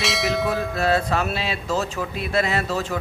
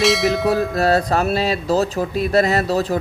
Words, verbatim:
बिल्कुल सामने दो छोटी इधर हैं, दो छोटी